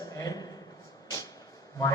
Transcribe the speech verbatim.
and my